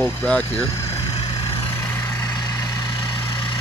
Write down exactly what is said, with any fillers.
Back here.